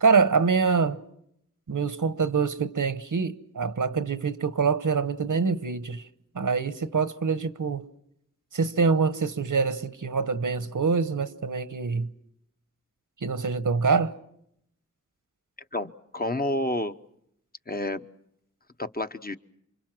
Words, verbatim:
Cara, a minha, meus computadores que eu tenho aqui, a placa de vídeo que eu coloco geralmente é da Nvidia. Aí você pode escolher, tipo, se você tem alguma que você sugere assim que roda bem as coisas, mas também que, que não seja tão caro. Então, como é, a tua placa de